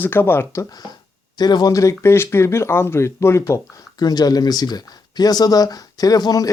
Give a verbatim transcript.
kabarttı. Telefon direkt beş nokta bir nokta bir Android Lollipop güncellemesiyle piyasada. Telefonun